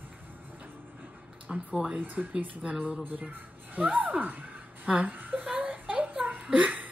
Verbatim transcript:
I'm full. I ate two pieces and a little bit of his. Yeah. Huh?